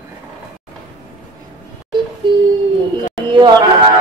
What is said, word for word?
Iya.